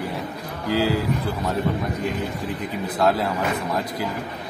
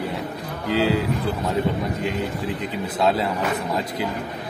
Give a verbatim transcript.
ये जो हमारे वर्मा जी हैं एक तरीके की मिसाल है हमारे समाज के लिए।